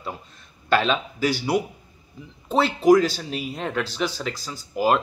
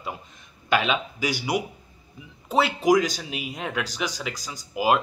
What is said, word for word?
हूं। पहला, there is no कोई कोरिलेशन नहीं है रेट्रोग्रेड सिलेक्शंस और